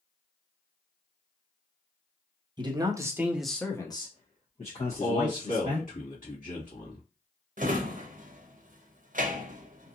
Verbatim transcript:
He did not disdain his servants, which caused his wife to fell suspect. Between the two gentlemen.